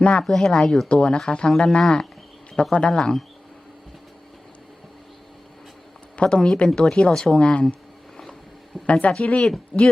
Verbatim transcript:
หน้าเพื่อให้ลายอยู่ตัวนะคะทั้งด้านหน้าแล้วก็ด้านหลังเพราะตรงนี้เป็นตัวที่เราโชว์งานหลังจากที่รีดยืด